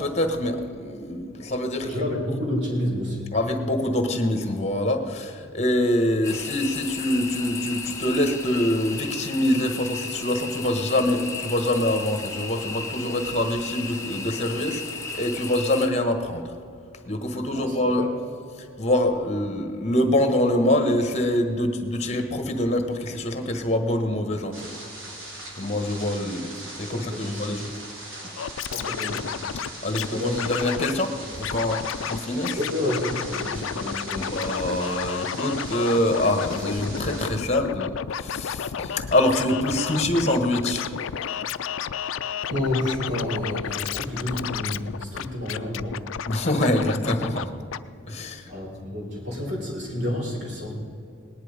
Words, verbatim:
Peut-être, mais ça veut dire que avec beaucoup d'optimisme aussi. Avec beaucoup d'optimisme, voilà. Et si, si tu, tu, tu, tu te laisses te victimiser face à cette situation, tu vas jamais, tu vas jamais avancer. Tu vois, tu vas toujours être la victime de, de ces risques et tu vas jamais rien apprendre. Du coup, il faut toujours voir, voir le bon dans le mal et essayer de, de tirer profit de n'importe quelle situation, qu'elle soit bonne ou mauvaise. En fait. Moi, je vois, c'est comme ça que je vois les choses. Allez, je te demande une dernière question. On finit. Euh, ah, c'est très très simple. Alors, tu veux plus sushi ou sandwich? Ouais, exactement. Parce qu'en fait, ce qui me dérange, c'est que ça